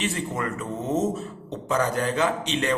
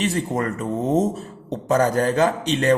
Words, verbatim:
is equal to ऊपर आ जाएगा eleven